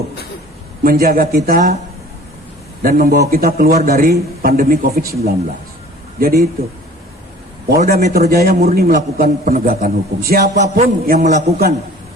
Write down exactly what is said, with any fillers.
menjaga kita dan membawa kita keluar dari pandemi covid sembilan belas. Jadi itu, Polda Metro Jaya murni melakukan penegakan hukum. Siapapun yang melakukan